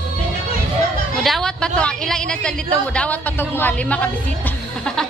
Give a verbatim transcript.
Mudawat pa to ang ilang inasal dito, mudawat pa to mga lima ka bisita.